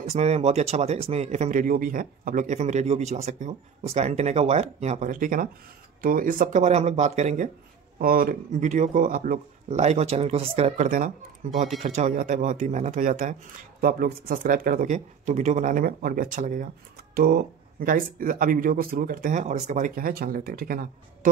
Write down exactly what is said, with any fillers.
इसमें बहुत ही अच्छा बात है, इसमें एफएम रेडियो भी है, आप लोग एफएम रेडियो भी चला सकते हो, उसका एंटीना का वायर यहाँ पर है, ठीक है ना। तो इस सब के बारे में हम लोग बात करेंगे, और वीडियो को आप लोग लाइक और चैनल को सब्सक्राइब कर देना। बहुत ही खर्चा हो जाता है, बहुत ही मेहनत हो जाता है, तो आप लोग सब्सक्राइब कर दोगे तो वीडियो बनाने में और भी अच्छा लगेगा। तो गाइस अभी वीडियो को शुरू करते हैं और इसके बारे में क्या है जान लेते हैं, ठीक है ना। तो